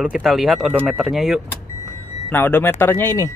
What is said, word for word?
Lalu kita lihat odometernya yuk. Nah, odometernya ini